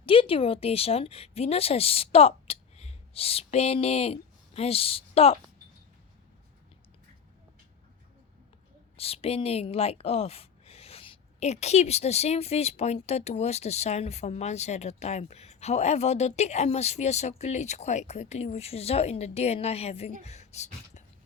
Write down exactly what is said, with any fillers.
Due to rotation, Venus has stopped spinning, has stopped spinning like Earth. It keeps the same face pointed towards the sun for months at a time. However, the thick atmosphere circulates quite quickly, which results in the day and night having